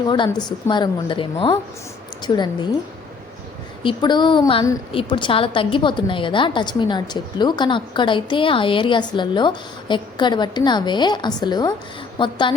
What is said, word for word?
కూడా అంత సుకుమారంగా ఉండరేమో చూడండి. ఇప్పుడు మన్ ఇప్పుడు చాలా తగ్గిపోతున్నాయి కదా టచ్ మీ నాట్ చెట్లు, కానీ అక్కడైతే ఆ ఏరియాస్లలో ఎక్కడ పట్టినవే అసలు మొత్తాన్ని